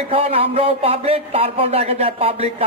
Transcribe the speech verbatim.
এখন আমরাও পাবলিক, তারপর দেখা যায় পাবলিক